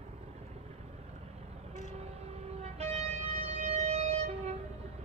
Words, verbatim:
(no speech)